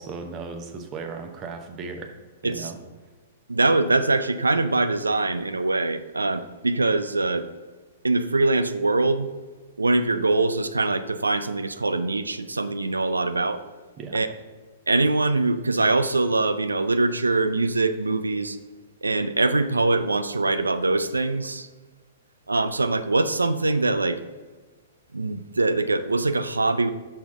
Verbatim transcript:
also knows his way around craft beer, you it's, know? That was, that's actually kind of by design in a way, uh, because uh, in the freelance world, one of your goals is kind of like to find something that's called a niche. It's something you know a lot about. Yeah. And anyone who, because I also love, you know, literature, music, movies, and every poet wants to write about those things. Um, so I'm like, what's something that like, that like a, what's like a hobby